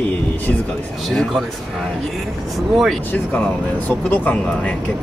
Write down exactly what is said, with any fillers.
静かですよね。静かですね。はい、えー、すごい静かなので速度感がね結構